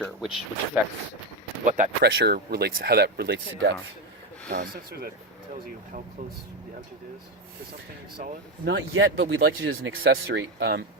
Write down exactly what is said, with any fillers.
which which affects what that pressure relates to, how that relates to depth. Uh-huh. Um, sensor that tells you how close the object is to something solid? Not yet, but we'd like to do as an accessory. Um,